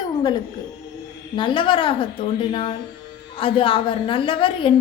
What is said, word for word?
உங்களுக்கு நல்லவராக தோன்றினால் அது அவர் நல்லவர் என்று